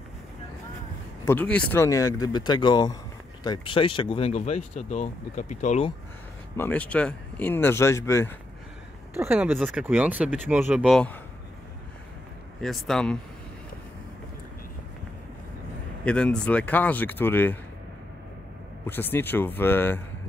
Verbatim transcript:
Po drugiej stronie jak gdyby tego tutaj przejścia, głównego wejścia do, do Kapitolu mam jeszcze inne rzeźby, trochę nawet zaskakujące być może, bo jest tam jeden z lekarzy, który uczestniczył w